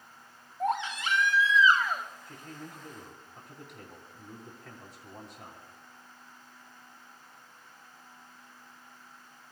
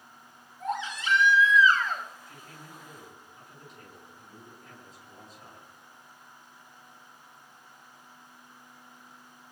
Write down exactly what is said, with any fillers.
She came into the room, up to the table, and moved the pamphlets to one side.